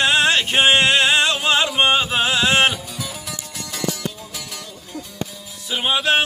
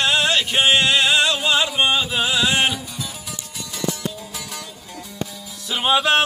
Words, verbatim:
Köye varmadan sırmadan